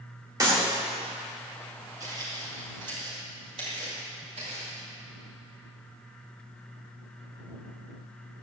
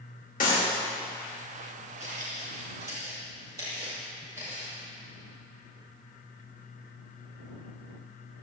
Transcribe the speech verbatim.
(no speech)